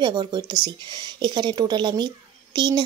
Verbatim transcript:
ব্যবহার করতেছি। এখানে টোটাল আমি তিন